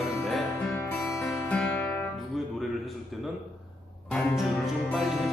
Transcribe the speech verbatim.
누구의 노래를 해줄 때는 반주를 좀 빨리 해줘.